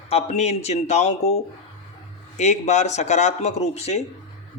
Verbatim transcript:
अपनी इन चिंताओं को एक बार सकारात्मक रूप से